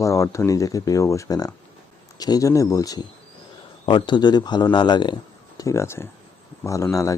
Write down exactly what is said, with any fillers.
তোমার অর্থ নিজেকে পেয়েও বসবে না। সেই জন্যই বলছি, অর্থ যদি ভালো না লাগে ঠিক আছে, ভালো না লাগে